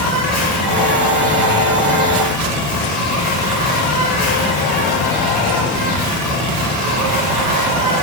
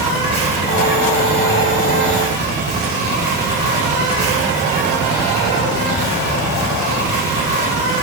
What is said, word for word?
(no speech)